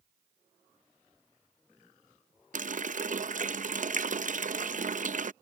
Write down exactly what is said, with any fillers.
(no speech)